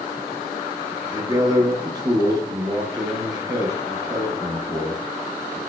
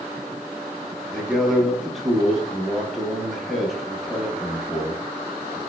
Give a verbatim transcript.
They gathered up the tools and walked along the hedge to the telephone pole.